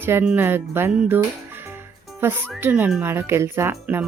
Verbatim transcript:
ಚೆನ್ನಾಗಿ ಬಂದು ಫಸ್ಟ್ ನಾನು ಮಾಡೋ ಕೆಲಸ ನಮ್ಮ